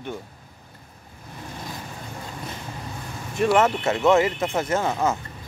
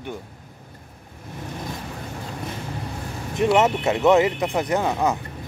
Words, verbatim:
De lado, cara, igual ele tá fazendo, ó.